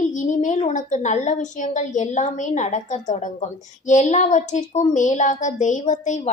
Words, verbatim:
இனிமேல் உனக்கு நல்ல விஷயங்கள் எல்லாமே நடக்க தொடங்கும். எல்லாவற்றிற்கும் மேலாக தெய்வத்தை